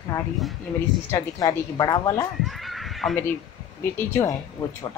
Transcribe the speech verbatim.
दिखा रही हूँ। ये मेरी सिस्टर दिखला दी कि बड़ा वाला, और मेरी बेटी जो है वो छोटा।